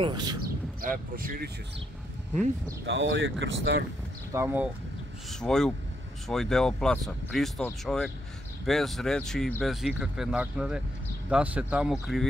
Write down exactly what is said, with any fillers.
E, proširit će se. Hm? Dao je krstar tamo svoju, svoj deo placa. Pristao čovjek bez reči i bez ikakve naknade da se tamo krivi